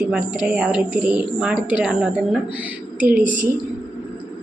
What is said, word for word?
ಮಾಡ್ತೀರಾ, ಯಾವ ರೀತಿ ರೀ ಮಾಡ್ತೀರಾ ಅನ್ನೋದನ್ನು ತಿಳಿಸಿ.